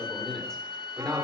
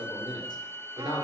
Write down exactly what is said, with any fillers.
several minutes without